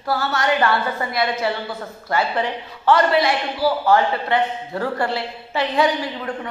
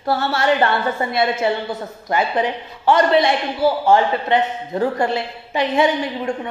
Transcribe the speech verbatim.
तो हमारे dancer सन्यारे channel को सब्सक्राइब करें और बेल आइकन को ऑल पे प्रेस जरूर कर लें ताकि हर वीडियो को